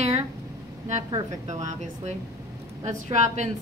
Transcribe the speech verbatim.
there. Not perfect though, obviously. Let's drop in